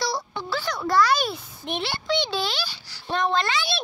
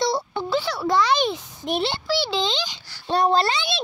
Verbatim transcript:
ato og gusto guys. Dili pwede nga wala ni